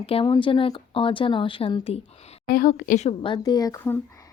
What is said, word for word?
কেমন যেন এক অজানা অশান্তি। যাই হোক, এসব বাদ দিয়ে এখন